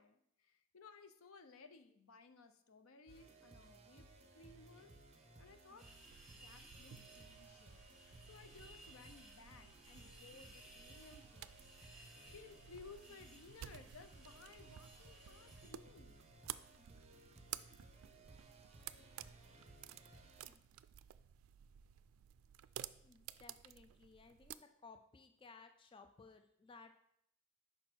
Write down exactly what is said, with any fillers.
You know, I saw a lady buying a strawberries and a whipped cream bun, and I thought that looked delicious. So I just went back and bought the same thing. She refused my dinner just by walking past me. Definitely. I think the copycat shopper, that